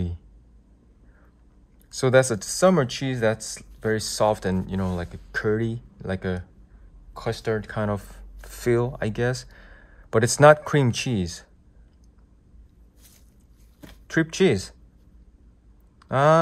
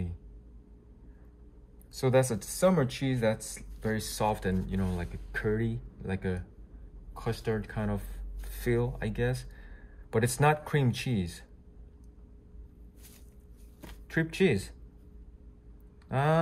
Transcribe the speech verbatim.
So that's a summer cheese that's very soft and, you know, like a curdy, like a custard kind of feel, I guess. But it's not cream cheese. Trip cheese. Ah.